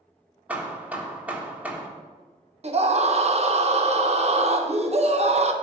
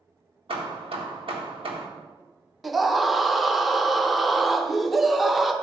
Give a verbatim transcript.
Ah!